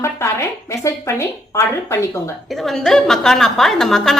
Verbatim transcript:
Number தரேன், message பண்ணி order பண்ணிக்கோங்க. இது வந்து மக்கானாப்பா. இந்த மக்கானா